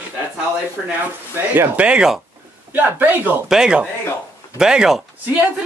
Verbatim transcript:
That's how they pronounce bagel. Yeah, bagel. Yeah, bagel. Bagel. Bagel. Bagel. See, Anthony?